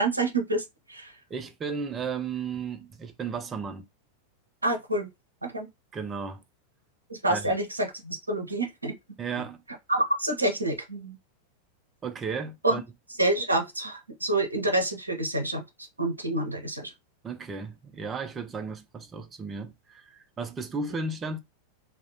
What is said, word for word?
Sternzeichen du bist? Ich bin, ähm, ich bin Wassermann. Ah, cool. Okay. Genau. Das passt ja. ehrlich gesagt zur Astrologie. Ja. Aber auch zur Technik. Okay. Und, und Gesellschaft, so Interesse für Gesellschaft und Themen der Gesellschaft. Okay. Ja, ich würde sagen, das passt auch zu mir. Was bist du für ein Stern?